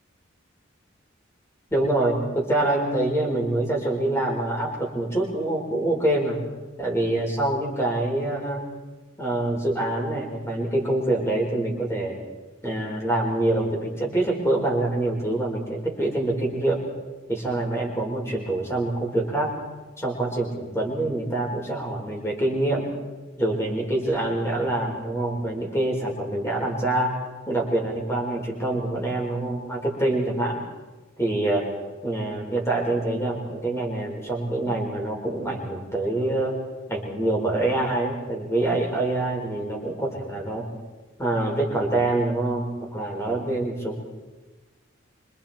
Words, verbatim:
Đúng rồi, thực ra là anh thấy ờ, mình mới ra trường đi làm mà áp lực một chút cũng cũng ok mà. Tại vì ờ, sau những cái ờ, ờ, dự án này hoặc là những cái công việc đấy thì mình có thể ờ, làm nhiều thì mình sẽ biết được vỡ vàng ra nhiều thứ và mình sẽ tích lũy thêm được kinh nghiệm. Thì sau này mà em có một chuyển đổi sang một công việc khác, trong quá trình phỏng vấn thì người ta cũng sẽ hỏi mình về kinh nghiệm, rồi về những cái dự án đã làm đúng không, về những cái sản phẩm mình đã làm ra, đặc biệt là liên quan ngành truyền thông của bọn em đúng không, marketing chẳng hạn. Thì ờ, à, hiện tại tôi thấy rằng cái ngành này là một trong những ngành mà nó cũng ảnh hưởng tới ờ, ảnh hưởng nhiều bởi a i ấy. Tại vì với a i thì nó cũng có thể là nó à, viết content đúng không, hoặc là nó lên một số